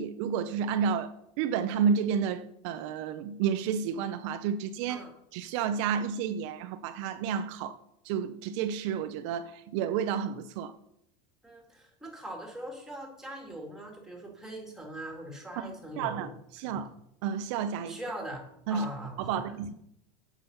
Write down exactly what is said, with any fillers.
如果就是按照日本他们这边的呃饮食习惯的话，就直接嗯只需要加一些盐，然后把它那样烤，就直接吃，我觉得也味道很不错。嗯，那烤的时候需要加油吗？就比如说喷一层啊，或者刷一层油，需要的，需要，嗯、需要加一需层，要的啊啊呃是啊，薄薄的一层。